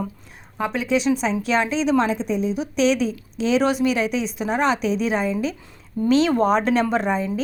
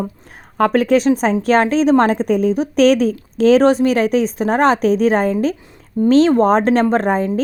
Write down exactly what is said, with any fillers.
application సంఖ్య అంటే ఇది మనకు తెలియదు, తేదీ ఏ రోజు మీరైతే ఇస్తున్నారో ఆ తేదీ రాయండి, మీ వార్డు నెంబర్ రాయండి,